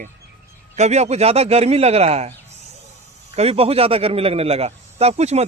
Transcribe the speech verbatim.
कभी आपको ज़्यादा गर्मी लग रहा है, कभी बहुत ज़्यादा गर्मी लगने लगा, तो आप कुछ मत